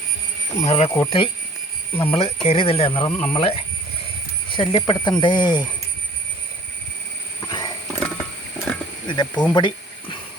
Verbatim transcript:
മറുപടി കൂട്ടിൽ നമ്മൾ കയറിയതല്ലേ, അന്നേരം നമ്മളെ ശല്യപ്പെടുത്തണ്ടേ. ഇതിൻ്റെ പൂമ്പൊടി